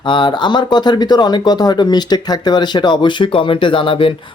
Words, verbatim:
আর আমার কথার ভিতরে অনেক কথা হয়তো মিস্টেক থাকতে পারে, সেটা অবশ্যই কমেন্টে জানাবেন।